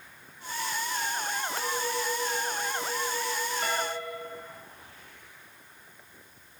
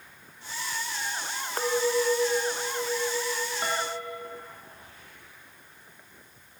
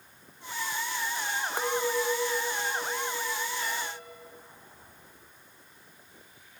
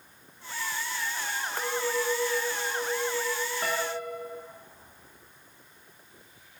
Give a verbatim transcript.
(no speech)